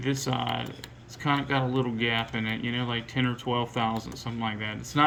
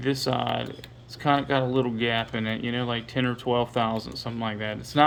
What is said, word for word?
This side, it's kind of got a little gap in it, you know, like ten or twelve thousand, something like that. It's not